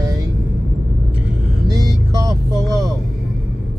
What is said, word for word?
Ni Koffaro.